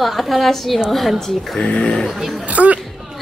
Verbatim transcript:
新しいの半熟。